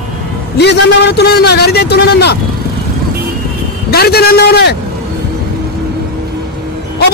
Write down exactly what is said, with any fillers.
নিয়ে যান না, মানে তুলে নেন না, গাড়িতে তুলে নেন না, গাড়িতে নেন না মানে